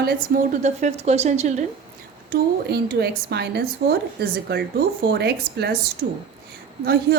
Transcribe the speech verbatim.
let's move to the fifth question, children. two into x minus four is equal to four x plus two. Now here